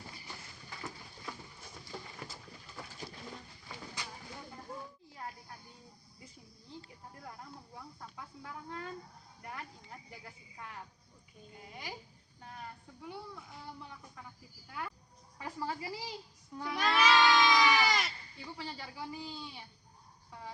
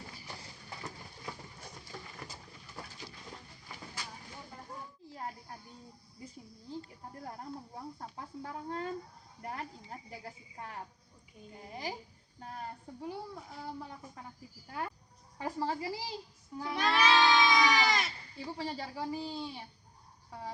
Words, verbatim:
Iya adik-adik, di sini kita dilarang membuang sampah sembarangan dan ingat jaga sikap. Oke. Okay. Nah, sebelum uh, melakukan aktivitas, pada semangat gak nih? Semangat. Semangat. Ibu punya jargon nih.